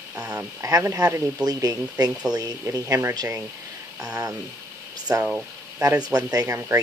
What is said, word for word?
Um, I haven't had any bleeding, thankfully, any hemorrhaging, um, so that is one thing I'm grateful